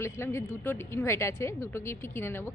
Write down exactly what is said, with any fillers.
বলেছিলাম যে দুটো ইনভাইট আছে, দুটো গিফটই কিনে নেবো।